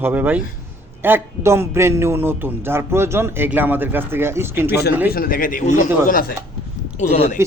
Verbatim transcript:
হবে ভাই একদম ব্র্যান্ড নিউ নতুন, যার প্রয়োজন এগুলা আমাদের কাছ থেকে স্ক্রিনশট দিলে দেখাই দেই। ওজন আছে, ওজন আছে।